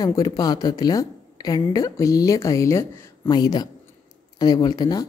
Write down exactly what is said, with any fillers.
നമുക്കൊരു പാത്രത്തിൽ രണ്ട് വലിയ കയ്യിൽ മൈദ, അതേപോലെ തന്നെ